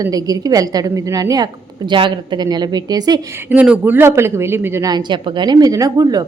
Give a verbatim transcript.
దగ్గరికి వెళ్తాడు. మిథునాన్ని జాగ్రత్తగా నిలబెట్టేసి ఇంక నువ్వు గుడి లోపలికి వెళ్ళి మిథున అని చెప్పగానే మిథున గుడి